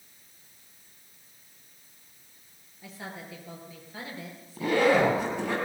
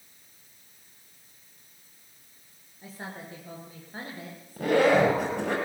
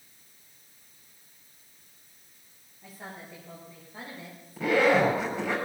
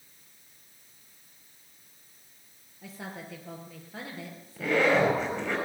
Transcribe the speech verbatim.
I saw that they both made fun of it, so